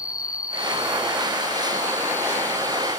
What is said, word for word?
(no speech)